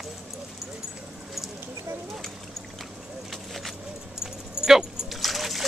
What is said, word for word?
Go!